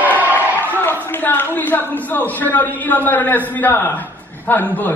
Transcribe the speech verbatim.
그렇습니다. 우리 작품 속 셔널이 이런 말을 했습니다. 한 번